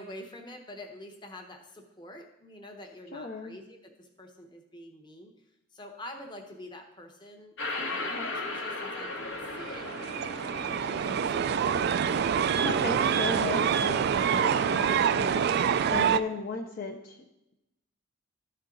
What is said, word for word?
away from it, but at least to have that support, you know, that you're not Sure. crazy, that this person is being mean. So I would like to be that person, especially since I did see it. Okay, good. And then once it